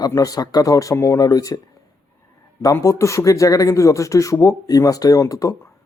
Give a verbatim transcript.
আপনার সাক্ষাৎ হওয়ার সম্ভাবনা রয়েছে। দাম্পত্য সুখের জায়গাটা কিন্তু যথেষ্টই শুভ এই মাসটায় অন্তত